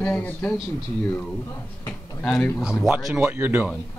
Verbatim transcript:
Paying attention to you, and it was I'm watching what you're doing.